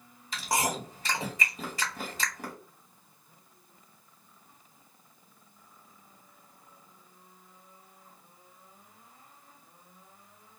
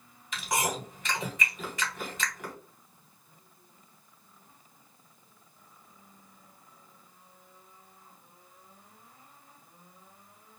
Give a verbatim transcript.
(no speech)